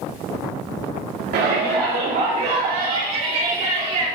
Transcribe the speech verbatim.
(no speech)